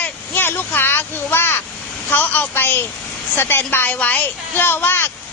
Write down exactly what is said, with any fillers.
เนี่ยลูกค้าคือว่าเขาเอาไปสแตนบายไว้เพื่อว่า